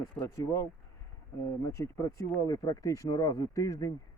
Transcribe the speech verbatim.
Спрацював. Значить, працювали практично раз у тиждень.